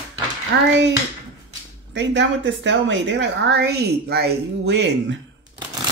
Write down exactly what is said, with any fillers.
All right. They done with the stalemate. They're like, all right, like, you win.